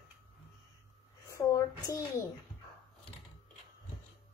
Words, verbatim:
fourteen,